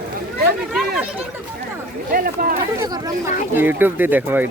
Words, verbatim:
YouTube ते देखवा